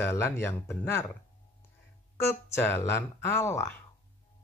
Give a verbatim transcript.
jalan yang benar, ke jalan Allah.